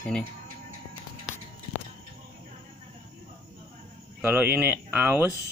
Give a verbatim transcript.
Ini kalau ini aus